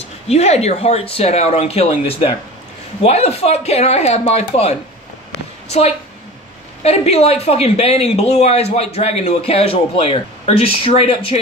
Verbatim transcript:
You had your heart set out on killing this thing. Why the fuck can't I have my fun? It's like, that'd be like fucking banning Blue Eyes White Dragon to a casual player. Or just straight up changing